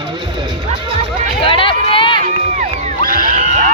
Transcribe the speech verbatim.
कडक रे.